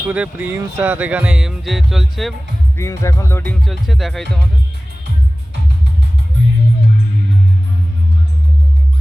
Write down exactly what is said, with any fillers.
পুরে প্রিন্স আর এখানে এমজে চলছে। প্রিন্স এখন লোডিং চলছে, দেখাই তোমাদের।